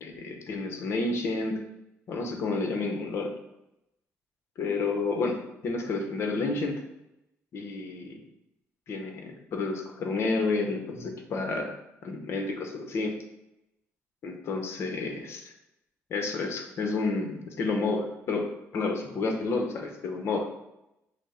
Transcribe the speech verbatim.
eh, tienes un Ancient, o no sé cómo le llamen en LoL, pero bueno, tienes que defender el Ancient y tiene, puedes escoger un héroe, le puedes equipar armamento y cosas así. Entonces, eso, eso, es un estilo MOBA, pero claro, si jugaste LoL, sabes que es un MOBA.